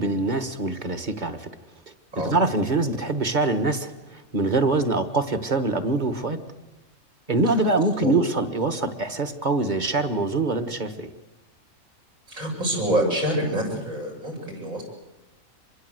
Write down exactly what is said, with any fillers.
بين الناس والكلاسيكي على فكره. انت اه تعرف ان في ناس بتحب شعر النثر من غير وزن او قافيه بسبب الابنود وفؤاد؟ النوع ده بقى ممكن يوصل يوصل احساس قوي زي الشعر الموزون، ولا انت شايف ايه؟ بص، هو شعر النثر ممكن يوصل